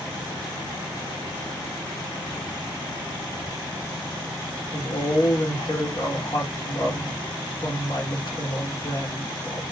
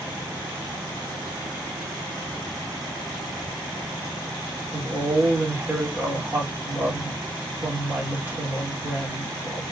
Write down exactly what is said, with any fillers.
I've often heard of a hot tub from my maternal grandfather.